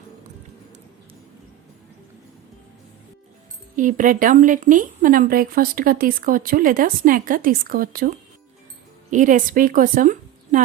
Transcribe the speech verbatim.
ఈ బ్రెడ్ ఆమ్లెట్ని మనం బ్రేక్ఫాస్ట్గా తీసుకోవచ్చు లేదా స్నాక్గా తీసుకోవచ్చు. ఈ రెసిపీ కోసం